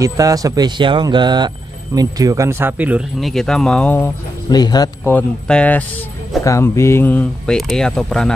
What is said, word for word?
Kita spesial nggak videokan sapi lur, ini kita mau lihat kontes kambing P E atau peranakan